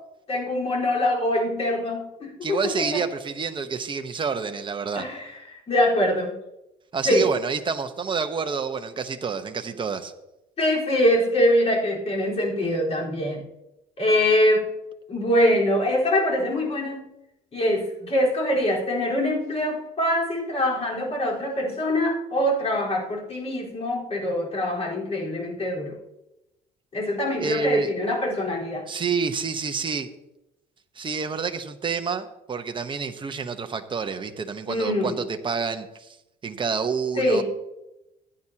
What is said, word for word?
Tengo un monólogo interno. Que igual seguiría prefiriendo el que sigue mis órdenes, la verdad. De acuerdo. Así sí. que bueno, ahí estamos, estamos de acuerdo, bueno, en casi todas, en casi todas. Sí, sí, es que mira que tienen sentido también. Eh, bueno, esta me parece muy buena. Y es, ¿qué escogerías? ¿Tener un empleo fácil trabajando para otra persona o trabajar por ti mismo, pero trabajar increíblemente duro? Eso también creo eh, que define una personalidad. Sí, sí, sí, sí. Sí, es verdad que es un tema porque también influyen otros factores, ¿viste? También cuánto, mm. cuánto te pagan en cada uno. Sí.